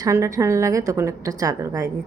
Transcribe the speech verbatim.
ঠান্ডা ঠান্ডা লাগে তখন একটা চাদর গায়ে দিই।